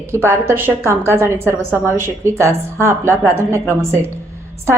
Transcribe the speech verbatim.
की पारदर्शक कामकाज आणि सर्वसमावेशक विकास हा आपला प्राधान्यक्रम असेल।